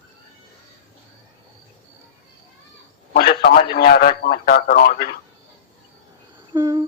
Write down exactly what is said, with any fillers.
मुझे समझ नहीं आ रहा कि मैं क्या करूं अभी।